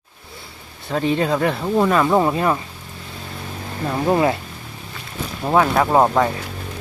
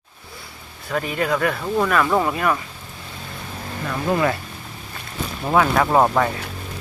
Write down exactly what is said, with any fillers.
สวัสดีด้วยครับเด้อโอ้น้ำลงแล้วพี่น้องน้ำลงเลยเมื่อวานดักหลอบไป